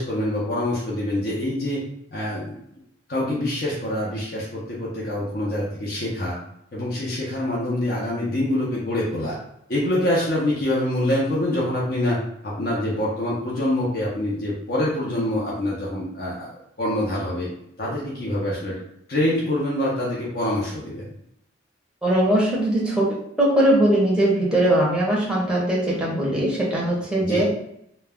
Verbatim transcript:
করবেন বা পরামর্শ দিবেন যে এই যে অ্যা কাউকে বিশ্বাস করা, বিশ্বাস করতে, করতে কাউ কোন জায়গা থেকে শেখা এবং সেই শেখার মাধ্যম দিয়ে আগামী দিনগুলোকে গড়ে তোলা। এগুলোকে আসলে আপনি কিভাবে মূল্যায়ন করবেন যখন আপনি না আপনার যে বর্তমান প্রজন্মকে আপনি যে পরের প্রজন্ম আপনার যখন আ কর্ণধার হবে, তাদেরকে কিভাবে আসলে ট্রেন্ড করবেন বা তাদেরকে পরামর্শ দিবেন? পরামর্শ যদি ছোট্ট করে বলি নিজের ভিতরেও আমি আমার সন্তানদের যেটা বলি সেটা হচ্ছে যে জি,